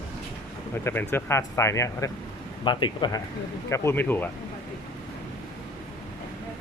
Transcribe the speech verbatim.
มันจะเป็นเสื้อผ้าสไตล์เนี้ยเขาเรียกบาติกก็ป่ะฮะแค่พูดไม่ถูกอ่ะ